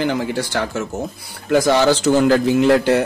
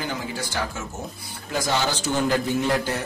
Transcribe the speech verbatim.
நம்ம கிட்ட ஸ்டாக் இருக்கும். Plus RS two hundred winglet